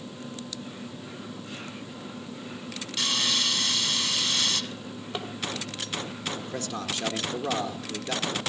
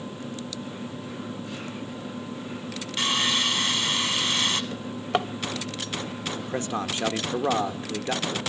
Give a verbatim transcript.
Press on, shouting hurrah, we got it.